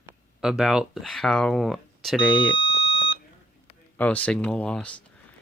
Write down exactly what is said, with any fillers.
about how today... Oh, signal lost.